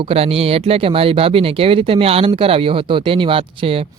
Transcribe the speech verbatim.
છોકરાની, એટલે કે મારી ભાભીને કેવી રીતે મેં આનંદ કરાવ્યો હતો તેની વાત છે।